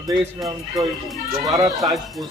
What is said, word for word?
देश में उनको दोबारा ताज पोस्ट